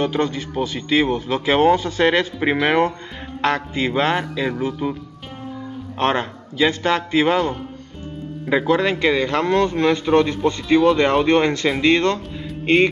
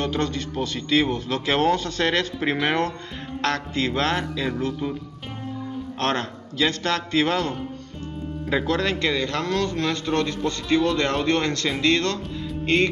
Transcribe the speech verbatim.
otros dispositivos. Lo que vamos a hacer es primero activar el Bluetooth. Ahora ya está activado. Recuerden que dejamos nuestro dispositivo de audio encendido y